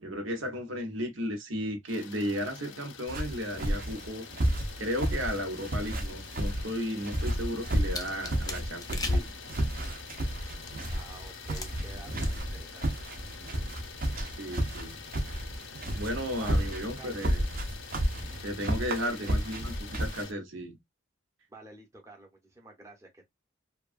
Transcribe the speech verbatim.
Yo creo que esa Conference League, si que de llegar a ser campeones, le daría cupo, creo que a la Europa League, no, no, estoy, no estoy seguro si le da a la Champions League. Ah, ok, queda bien. Sí, sí. Bueno, amigo, yo pues, te, te tengo que dejar, tengo aquí unas cositas que hacer, sí. Vale, listo, Carlos, muchísimas gracias. Que